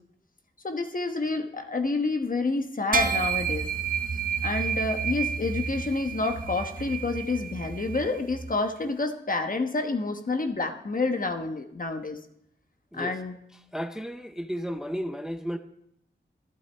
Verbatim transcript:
So this is real, really very sad nowadays. And uh, yes, education is not costly because it is valuable. It is costly because parents are emotionally blackmailed nowadays. nowadays. Yes. And Actually, it is a money management